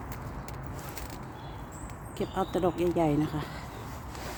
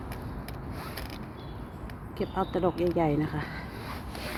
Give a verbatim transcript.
เก็บเอาแต่ดอกใหญ่ๆนะคะ